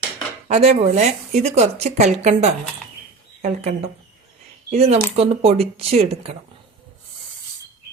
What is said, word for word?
അതേപോലെ ഇത് കുറച്ച് കൽക്കണ്ടമാണ്, കൽക്കണ്ടം ഇത് നമുക്കൊന്ന് പൊടിച്ച് എടുക്കണം.